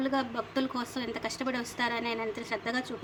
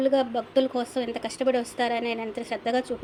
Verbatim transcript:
భక్తుల కోసం ఎంత కష్టపడి వస్తారని ఆయన ఎంత శ్రద్ధగా చూపి